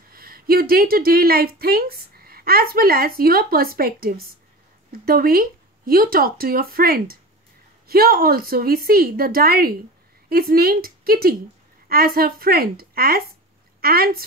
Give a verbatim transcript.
your day-to-day life things, as well as your perspectives, the way you talk to your friend. Here also we see the diary is named Kitty as her friend, as Anne's